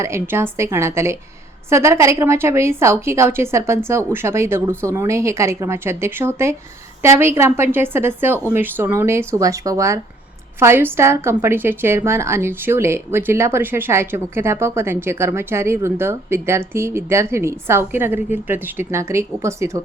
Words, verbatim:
यांच्या हस्ते करण्यात आले। सदर कार्यक्रमाच्या वेळी सावकी गावचे सरपंच उषाबाई दगडू सोनवणे हे कार्यक्रमाचे अध्यक्ष होते। त्यावेळी ग्रामपंचायत सदस्य उमेश सोनवणे, सुभाष पवार, फाइव्ह स्टार कंपनीचे चेअरमन अनिल शिवले व जिल्हा परिषद शाळेचे मुख्याध्यापक व त्यांचे कर्मचारी वृंद, विद्यार्थी विद्यार्थिनी, सावकी नगरीतील प्रतिष्ठित नागरिक उपस्थित होते।